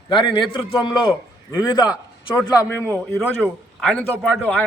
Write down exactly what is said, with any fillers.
గారి నేతృత్వంలో వివిధ చోట్ల మేము ఈరోజు ఆయనతో పాటు